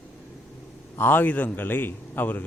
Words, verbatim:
ஆயுதங்களை அவர்கள்